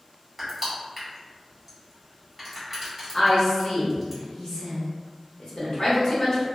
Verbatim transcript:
I see, he said. It's been a trifle too much